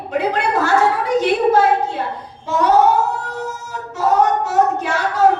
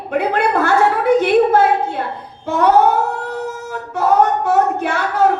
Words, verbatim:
बड़े बड़े महाजनों ने यही उपाय किया, बहुत बहुत बहुत ज्ञान और